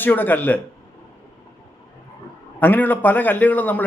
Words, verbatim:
യുടെ കല്ല്, അങ്ങനെയുള്ള പല കല്ലുകളും നമ്മൾ